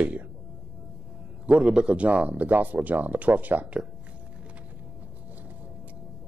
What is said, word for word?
Go to the book of John, the Gospel of John, the twelfth chapter.